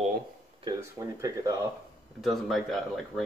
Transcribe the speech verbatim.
because when you pick it up, it doesn't make that like ring.